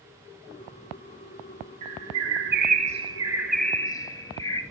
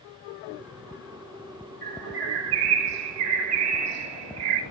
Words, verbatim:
(no speech)